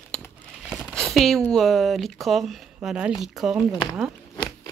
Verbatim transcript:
Fée ou euh, licorne. Voilà, licorne, voilà.